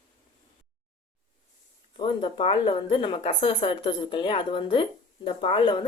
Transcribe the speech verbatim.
இப்போ இந்த பாலில் வந்து நம்ம கசகசா எடுத்து வச்சுருக்கோம் இல்லையா, அது வந்து இந்த பாலில் வந்து